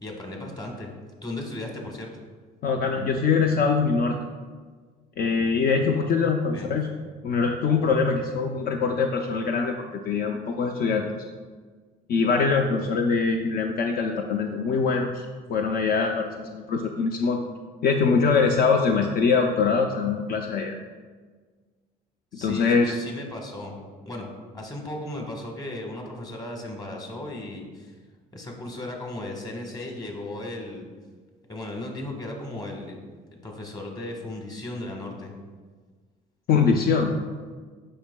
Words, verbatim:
y aprendes bastante. ¿Tú dónde estudiaste, por cierto? No, Cano, yo soy egresado de Uninorte. Eh, y de hecho, muchos de los profesores, Uninorte tuvo un problema que hizo un recorte de personal grande porque tenían pocos estudiantes. Y varios de los profesores de ingeniería mecánica del departamento muy buenos fueron allá para ser profesor en ese modo. De hecho, muchos egresados de maestría, doctorados en clase allá. Sí, sí Entonces, me pasó. Bueno, hace un poco me pasó que una profesora se embarazó y ese curso era como de C N C y llegó el, eh, bueno, él nos dijo que era como el, el profesor de fundición de la Norte. fundición.